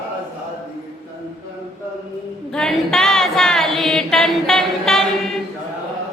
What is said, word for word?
घंटा झाली ton ton ton.